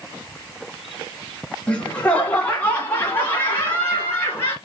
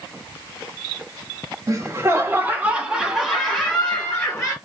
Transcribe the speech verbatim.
(no speech)